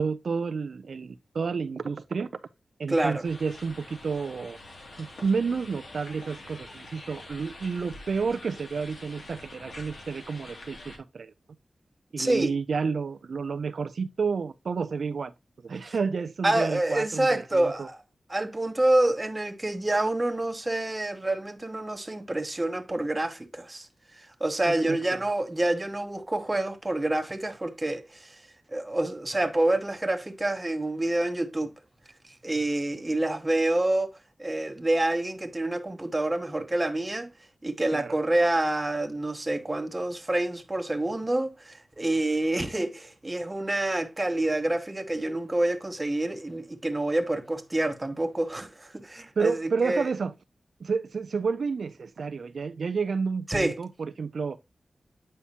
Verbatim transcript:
todo, todo el, el, toda la industria, entonces claro. ya es un poquito menos notable esas cosas. Insisto, lo peor que se ve ahorita en esta generación es que se ve como de PlayStation tres, ¿no? Y sí. ya lo, lo, lo mejorcito, todo se ve igual. O sea, ya es un ah, cuatro, exacto. cinco. Al punto en el que ya uno no se, realmente uno no se impresiona por gráficas. O sea, yo ya no, ya yo no busco juegos por gráficas porque, o, o sea, puedo ver las gráficas en un video en YouTube y, y las veo eh, de alguien que tiene una computadora mejor que la mía y que la corre a no sé cuántos frames por segundo y, y es una calidad gráfica que yo nunca voy a conseguir y, y que no voy a poder costear tampoco. Pero, pero que... deja de eso. Se, se, se vuelve innecesario, ya, ya llegando a un punto, sí. por ejemplo,